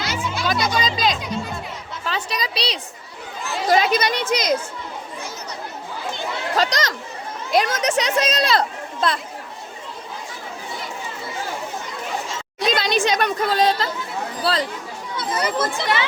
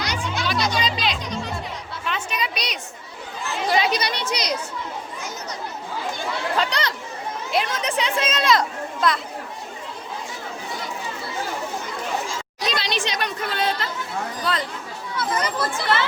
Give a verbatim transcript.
কত করে প্লেট? পাঁচ টাকা পিস। তোরা কি বানিয়েছিস? খতম? এর মধ্যে শেষ হয়ে গেল? বাহ, কি বানিয়েছিস একবার মুখে বলে দাও তো, বল। ফুচকা।